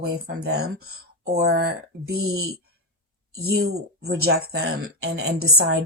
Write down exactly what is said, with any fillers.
away from them, or B, you reject them and, and decide